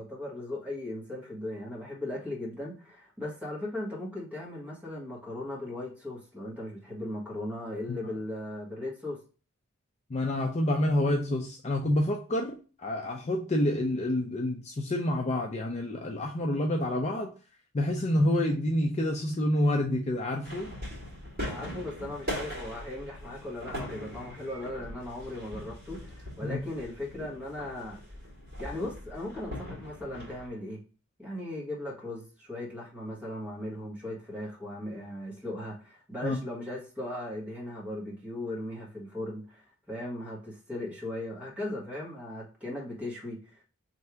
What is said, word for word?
يعتبر ذوق اي انسان في الدنيا، انا بحب الاكل جدا. بس على فكره انت ممكن تعمل مثلا مكرونه بالوايت صوص لو انت مش بتحب المكرونه اللي بال بالريد صوص. ما انا على طول بعملها وايت صوص. انا كنت بفكر ع- احط ال ال ال الصوصين مع بعض، يعني ال- الاحمر والابيض على بعض، بحيث ان هو يديني كده صوص لونه وردي كده، عارفه. عارفه، بس انا مش عارف هو هينجح معاك ولا لا، او هيبقى طعمه حلو ولا لا، لان انا عمري ما جربته. مم. ولكن الفكره ان انا يعني بص، انا ممكن انصحك مثلا تعمل ايه. يعني جيب لك رز، شويه لحمه مثلا، واعملهم شويه فراخ واعمل يعني اسلقها. بلاش، اه. لو مش عايز تسلقها ادهنها باربيكيو وارميها في الفرن. فاهم؟ هتتسلق شويه هكذا، فاهم؟ هت- كانك بتشوي.